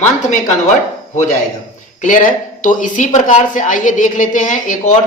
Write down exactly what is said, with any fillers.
Month में convert हो जाएगा। क्लियर है? तो इसी प्रकार से आइए देख लेते हैं एक और